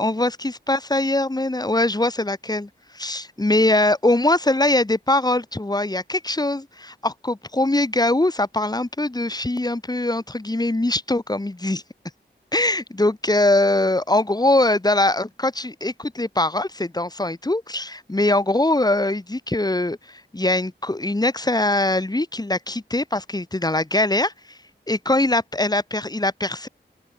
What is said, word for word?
on voit ce qui se passe ailleurs, mais non. Ouais, je vois c'est laquelle. Mais euh, au moins, celle-là, il y a des paroles, tu vois, il y a quelque chose. Alors qu'au premier Gaou, ça parle un peu de filles, un peu, entre guillemets, michto, comme il dit. Donc, euh, en gros, euh, dans la... quand tu écoutes les paroles, c'est dansant et tout. Mais en gros, euh, il dit que il y a une, co- une ex à lui qui l'a quitté parce qu'il était dans la galère. Et quand il a, elle a per- il a percé,